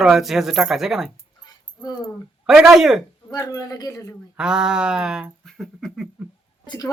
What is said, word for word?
ह्याचं टाकायचं का नाही हो होय काय वरुळाला गेलेलो हा